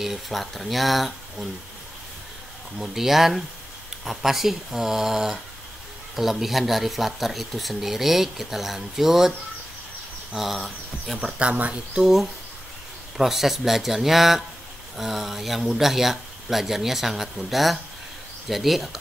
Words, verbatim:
flutternya. Kemudian apa sih eh, kelebihan dari Flutter itu sendiri? Kita lanjut. Eh, yang pertama itu proses belajarnya eh, yang mudah ya, belajarnya sangat mudah. Jadi